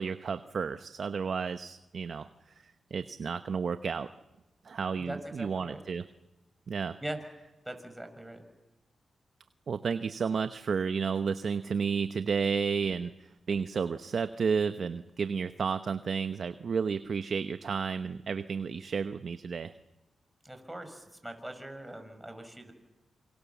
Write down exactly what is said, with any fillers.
your cup first. Otherwise, you know, it's not going to work out how you, exactly you want right. it to. Yeah. Yeah, that's exactly right. Well, thank you so much for, you know, listening to me today and being so receptive and giving your thoughts on things. I really appreciate your time and everything that you shared with me today. Of course. It's my pleasure. Um, I wish you the